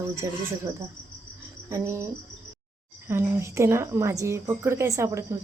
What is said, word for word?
उजेड दिसत होता. आणि आणि इथे ना माझी पकड काही सापडत नव्हती.